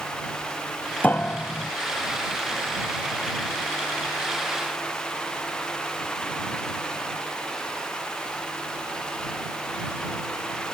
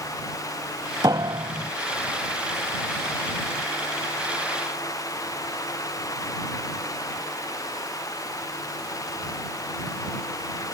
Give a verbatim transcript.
(no speech)